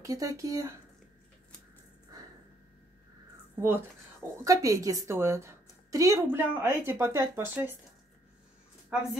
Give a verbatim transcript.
Такие. Вот. Копейки стоят. три рубля, а эти по пять, по шесть. А в